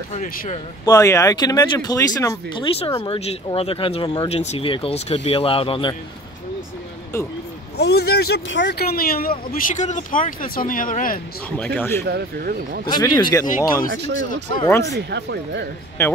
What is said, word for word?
Pretty sure. Well, yeah, I can imagine Maybe police and um, police or emergent or other kinds of emergency vehicles could be allowed on there. Ooh. Oh, there's a park on the other. We should go to the park that's on the other end. Oh my gosh! Do that if you really want. This I video is getting long. Actually, it looks like we're already halfway there. Yeah.